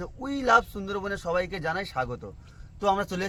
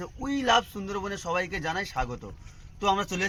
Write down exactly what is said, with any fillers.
We love সুন্দরবনে সবাইকে জানাই স্বাগত। তো আমরা চলে